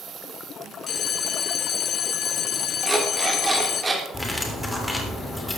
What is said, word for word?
(no speech)